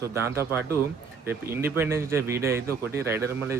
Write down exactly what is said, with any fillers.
so దాంతోపాటు రేపు independence day video అయితే ఒకటి రైడర్ మల్లె